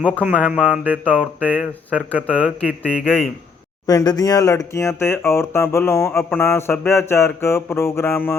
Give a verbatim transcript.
ਮੁੱਖ ਮਹਿਮਾਨ ਦੇ ਤੌਰ 'ਤੇ ਸ਼ਿਰਕਤ ਕੀਤੀ ਗਈ। ਪਿੰਡ ਦੀਆਂ ਲੜਕੀਆਂ ਤੇ ਔਰਤਾਂ ਵੱਲੋਂ ਆਪਣਾ ਸੱਭਿਆਚਾਰਕ ਪ੍ਰੋਗਰਾਮ